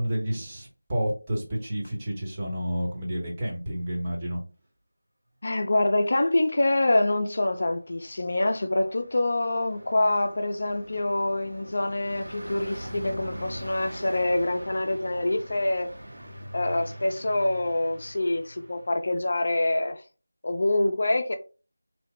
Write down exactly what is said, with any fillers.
degli spot specifici, ci sono, come dire, dei camping, immagino. Eh, guarda, i camping eh, non sono tantissimi, eh, soprattutto qua, per esempio, in zone più turistiche come possono essere Gran Canaria e Tenerife, eh, spesso sì, si può parcheggiare ovunque, che